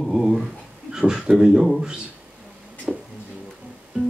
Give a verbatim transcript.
Что ж ты вьешься?